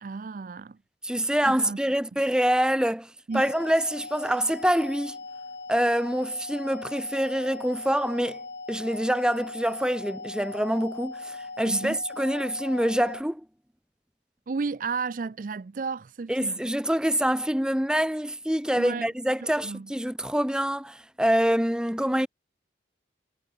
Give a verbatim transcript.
Ah! Tu sais, D'accord. inspiré de faits réels, heu, par Mmh. exemple, là, si je pense alors c'est pas lui, heu, mon film préféré réconfort, mais je l'ai déjà regardé plusieurs fois et je l'ai je l'aime vraiment beaucoup. Heu, je Mmh sais pas mh. si tu connais le film Japlou? Oui, ah j'a j'adore ce Et film. c je trouve que c'est un film magnifique avec, bah, Ouais, les acteurs, je trouve qu'ils jouent trop bien, hem, comment ils